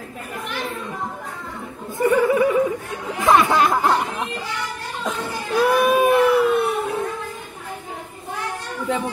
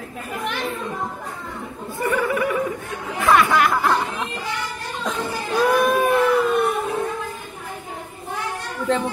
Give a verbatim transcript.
Udah